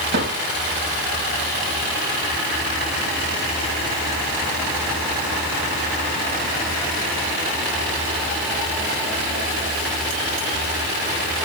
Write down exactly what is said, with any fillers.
(no speech)